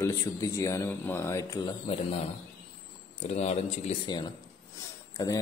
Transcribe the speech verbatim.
ശുദ്ധി ചെയ്യാനും ആയിട്ടുള്ള മരുന്നാണ്. ഒരു നാടൻ ചികിത്സയാണ്. അതിന്